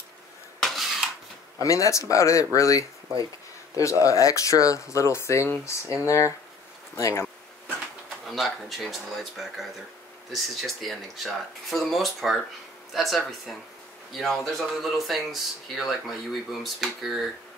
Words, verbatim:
I mean, that's about it, really. Like, there's uh, extra little things in there. Hang on. I'm not going to change the lights back either. This is just the ending shot. For the most part, that's everything. You know, there's other little things here, like my U E Boom speaker,